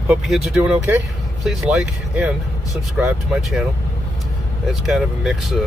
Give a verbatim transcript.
Hope kids are doing okay. Please like and subscribe to my channel. It's kind of a mix of